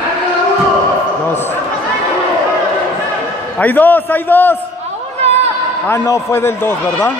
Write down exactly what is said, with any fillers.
Dos. Hay dos, hay dos. Ah, no, fue del dos, ¿verdad?